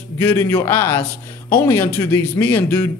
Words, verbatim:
good in your eyes. Only unto these men do